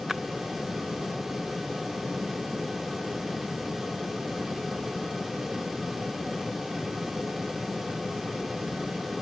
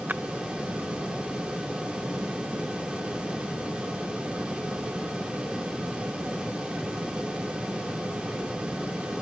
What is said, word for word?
(no speech)